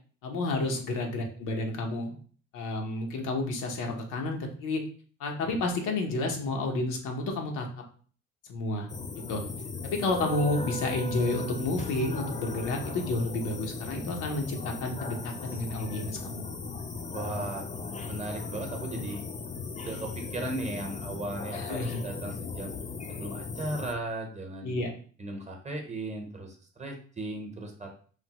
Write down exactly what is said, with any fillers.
Kamu harus gerak-gerakin badan kamu, mmm, mungkin kamu bisa serong ke kanan, ke kiri, eee, tapi pastikan yang jelas semua audiens kamu tuh kamu tatap semua, gitu. Tapi kalau kamu bisa enjoy untuk moving, untuk bergerak, itu jauh lebih bagus, karena itu akan menciptakan kedekatan dengan audiens kamu. Wah, menarik banget, aku jadi udah kepikiran nih yang awalnya harus datang sejam sebelum acara, jangan Iya. minum kafein, terus stretching, terus tat